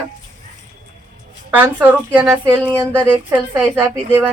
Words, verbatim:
પાંચસો રૂપિયાના સેલની અંદર એક્સેલ સાઇઝ આપી દેવાની.